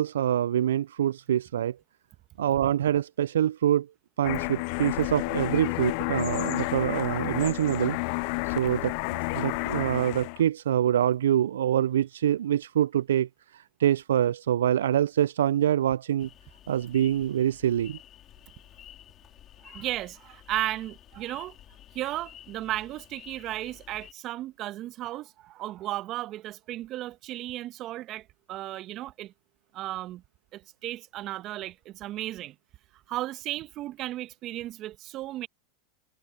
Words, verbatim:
uh, we meant fruits feast, right? Our aunt had a special fruit punch with pieces of every fruit uh, that are uh, imaginable. So the the, uh, the kids uh, would argue over which which fruit to take taste first. So while adults just enjoyed watching us being very silly. Yes, and you know, here the mango sticky rice at some cousin's house, or guava with a sprinkle of chili and salt at uh, you know, it um it tastes another, like it's amazing how the same fruit can be experienced with so many.